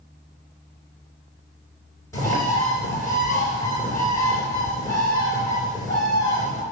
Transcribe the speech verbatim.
(no speech)